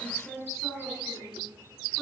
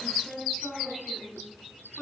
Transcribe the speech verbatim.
Instead, sorrowfully